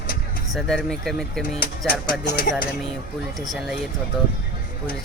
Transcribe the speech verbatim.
सदर मी कमीत कमी चार पाच दिवस झालं मी पोलीस स्टेशनला येत होतो. पोलीस